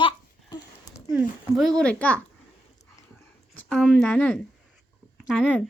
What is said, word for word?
음, 뭘 고를까? 음, 나는 나는